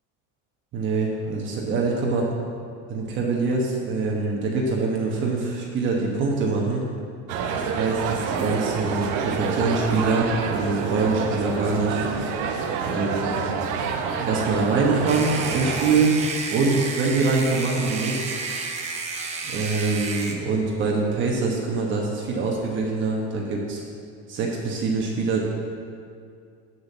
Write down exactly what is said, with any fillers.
Nee, also ich sag ehrlich, guck mal, bei den Cavaliers, ähm, da gibt's auch irgendwie nur fünf Spieler, die Punkte machen. Das heißt, die ganzen Rotationsspieler, also Rollenspieler gar nicht ähm, erstmal reinkommen ins Spiel. Und wenn die reinkommen, machen die nichts. Ähm, und bei den Pacers, guck mal, da ist es viel ausgeglichener. Da gibt's sechs bis sieben Spieler,